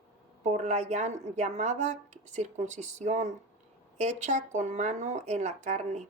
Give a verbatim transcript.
por la llamada circuncisión, hecha con mano en la carne.